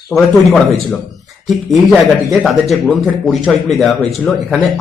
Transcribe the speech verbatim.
তোমাদের তৈরি করা হয়েছিল। ঠিক এই জায়গাটিতে তাদের যে গ্রন্থের পরিচয়গুলি দেওয়া হয়েছিল, এখানে